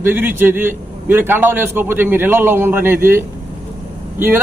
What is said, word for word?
బెదిరించేది, మీరు కండవలు వేసుకోకపోతే మీరు ఇళ్లలో ఉండరనేది, ఈ